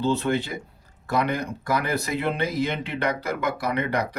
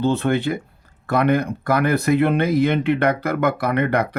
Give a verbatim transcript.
দোষ হয়েছে কানে কানের, সেই জন্যে ইএনটি ডাক্তার বা কানের ডাক্তার